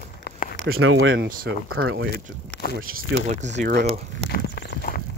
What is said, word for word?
There's no wind, so currently it, just, it just feels like zero.